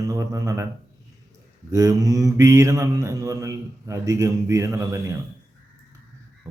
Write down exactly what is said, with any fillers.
എന്ന് പറഞ്ഞ നടൻ ഗംഭീര നടൻ എന്ന് പറഞ്ഞാൽ അതിഗംഭീര നടൻ തന്നെയാണ്.